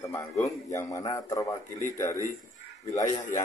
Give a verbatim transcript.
Temanggung yang mana terwakili dari wilayah yang